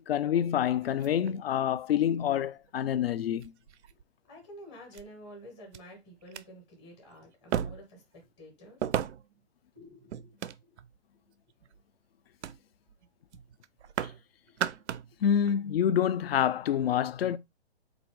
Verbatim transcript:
conveying, conveying a feeling or an energy. I can imagine. I've always admired people who can create art. I'm more of a spectator. Hmm, you don't have to master